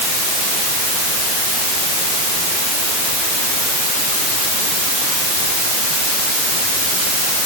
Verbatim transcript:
(no speech)